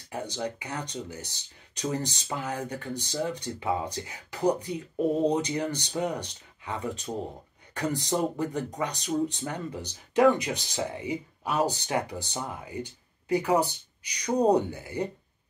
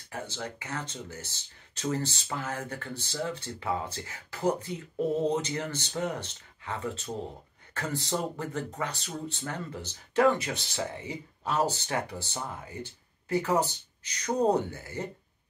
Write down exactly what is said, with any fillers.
as a catalyst to inspire the Conservative Party. Put the audience first. Have a tour. Consult with the grassroots members. Don't just say, I'll step aside, because surely